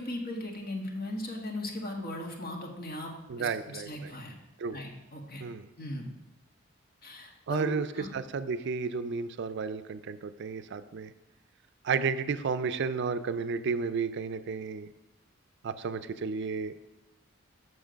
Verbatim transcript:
people getting influenced और then उसके बाद वर्ड ऑफ माउथ अपने आप right, spreads right, like right. Fire. True. Right, okay. हुँ। हुँ। और तो उसके हाँ, साथ-साथ देखिए ये जो मीम्स और वायरल कंटेंट होते हैं, ये साथ में आइडेंटिटी फॉर्मेशन और कम्युनिटी में भी कहीं न कहीं आप समझ के चलिए